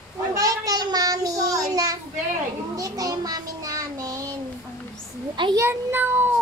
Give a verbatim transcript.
Hindi kay mami na. Hindi kay mami namin. Ayan na.